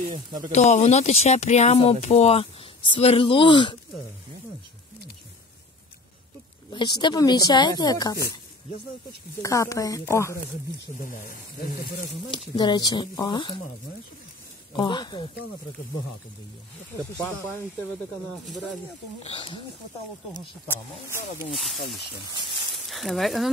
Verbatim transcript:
то воно тече прямо по сверлу. Бачите, помічаєте, яка капає? О. До речі, о. О. Ота, наприклад, багато дає. Пам'ятаєте ви така на березі? Мені хватало того, що там. А зараз думаю, що ще. Давай.